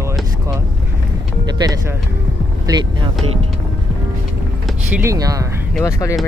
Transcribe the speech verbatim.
It's called. The plate as well. Plate, uh, plate. Shilling ah. They was called in